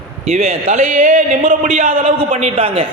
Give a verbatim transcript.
இவன் தலையே நிமிர முடியாத அளவுக்கு பண்ணிட்டாங்க.